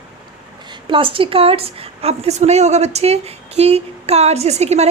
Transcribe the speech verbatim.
plastic cards, आपने सुना ही होगा बच्चे कि कार्ड जैसे कि हमारे